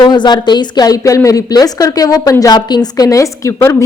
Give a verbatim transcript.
दो हज़ार तेईस के आईपीएल में रिप्लेस करके वो पंजाब किंग्स के नए स्कीपर